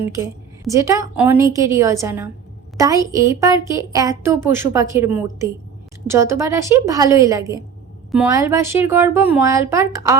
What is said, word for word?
কে, যেটা অনেকেরই অজানা। তাই এই পার্কে এত পশু পাখির মূর্তি, যতবার আসি ভালোই লাগে। ময়ালবাসীর গর্ব ময়াল পার্ক